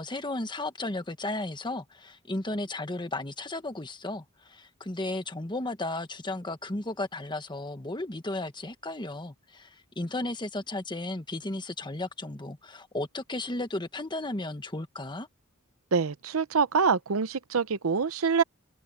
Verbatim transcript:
새로운 사업 전략을 짜야 해서 인터넷 자료를 많이 찾아보고 있어. 근데 정보마다 주장과 근거가 달라서 뭘 믿어야 할지 헷갈려. 인터넷에서 찾은 비즈니스 전략 정보, 어떻게 신뢰도를 판단하면 좋을까? 네, 출처가 공식적이고 신뢰